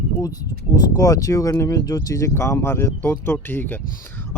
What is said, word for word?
उस उसको अचीव करने में जो चीज़ें काम आ रही है तो तो ठीक है।